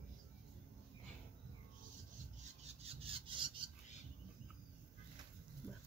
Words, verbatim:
(no speech)